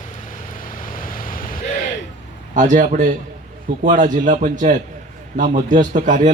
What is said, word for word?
આજે આપણે કુકવાડા જિલ્લા પંચાયતના મધ્યસ્થ કાર્યાલય